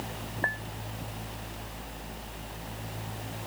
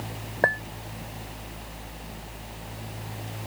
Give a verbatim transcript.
(no speech)